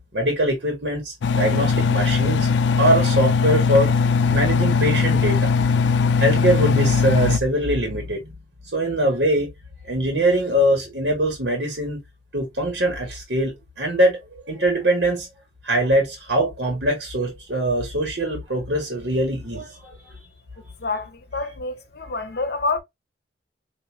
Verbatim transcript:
medical equipments, diagnostic machines, or a software for managing patient data, healthcare would be se- severely limited. So, in a way, engineering uh, enables medicine to function at scale, and that interdependence highlights how complex so- uh, social progress really is. Exactly. That makes me wonder about